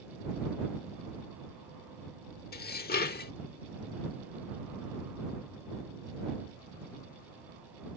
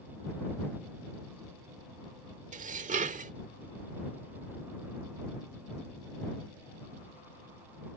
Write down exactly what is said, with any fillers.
(no speech)